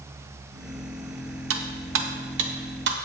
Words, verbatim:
(no speech)